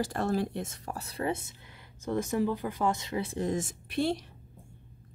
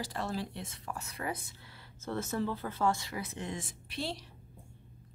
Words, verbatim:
First element is phosphorus. So the symbol for phosphorus is P.